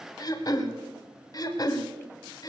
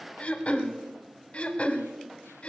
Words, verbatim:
(no speech)